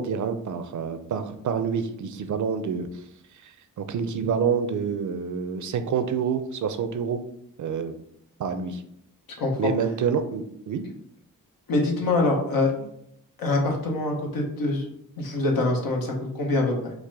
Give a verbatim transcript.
dirhams par, euh, par, par nuit, l'équivalent de, donc l'équivalent de euh, cinquante euros, soixante euros euh, par nuit. Je Mais comprends. maintenant, oui, Mais dites-moi alors, euh, un appartement à côté de... Vous êtes à l'instant même, ça coûte combien à peu près?